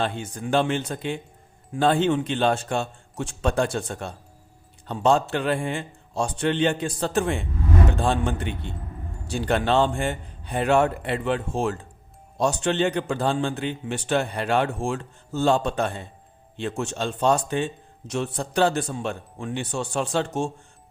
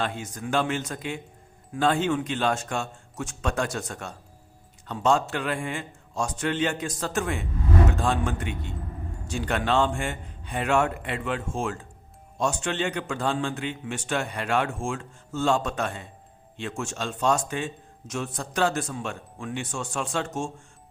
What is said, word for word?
ना ही जिंदा मिल सके, ना ही उनकी लाश का कुछ पता चल सका। हम बात कर रहे हैं ऑस्ट्रेलिया के सत्रहवें प्रधानमंत्री की, जिनका नाम है हेराल्ड एडवर्ड होल्ड। ऑस्ट्रेलिया के प्रधानमंत्री मिस्टर हेराल्ड होल्ड लापता हैं। ये कुछ अल्फाज थे जो सत्रह दिसंबर उन्नीस सौ सड़सठ को